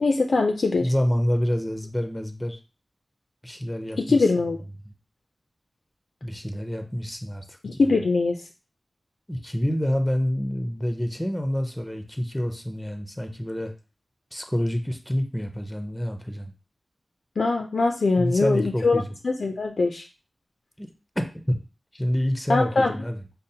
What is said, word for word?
Neyse tamam iki bir. Zamanla biraz ezber mezber bir şeyler iki bir mi yapmışsın. oldu? Bir şeyler yapmışsın artık. iki bir miyiz? iki bir daha ben de geçeyim ondan sonra iki iki olsun yani. Sanki böyle psikolojik üstünlük mü yapacaksın? Ne yapacaksın? Na, nasıl yani? Sen Yok ilk iki olan okuyacaksın. sensin kardeş. Şimdi ilk sen Tamam okuyacaksın tamam. hadi.